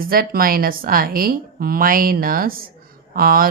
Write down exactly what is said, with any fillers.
z minus I minus R